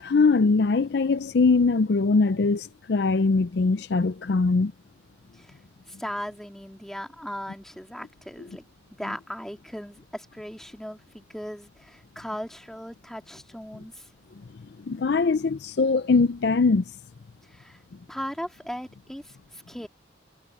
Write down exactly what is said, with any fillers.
Huh, like I have seen uh, grown adults cry meeting Shah Rukh Khan. Stars in India aren't just actors, like they're icons, aspirational figures, cultural touchstones. Why is it so intense? Part of it is scale.